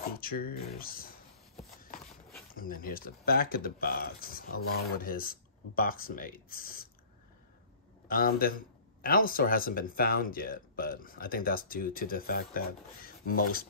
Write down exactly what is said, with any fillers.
features. And then here's the back of the box, along with his box mates. Um, the Allosaur hasn't been found yet, but I think that's due to the fact that most